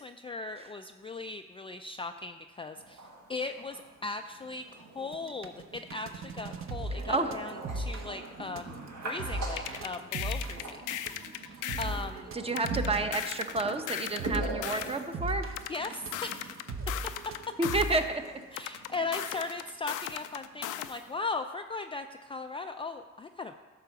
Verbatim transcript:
winter was really, really shocking because it was actually cold. It actually got cold. It got oh. down to like um, freezing, like uh, below freezing. Um, Did you have to buy extra clothes that you didn't have in your wardrobe before? Yes. And I started stocking up on things. I'm like, wow, if we're going back to Colorado, oh, I gotta